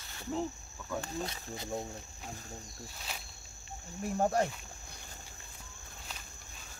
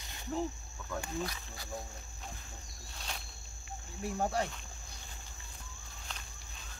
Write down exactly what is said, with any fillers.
นี่ปล่อยนี่ดูกระโลงเลยทำกระโลงคือมีมอเตอร์